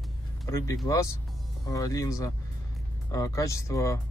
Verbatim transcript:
Рыбий глаз, линза. Качество